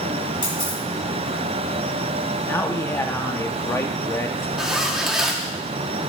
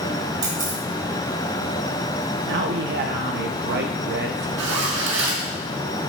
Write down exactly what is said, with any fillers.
Now he had on a bright red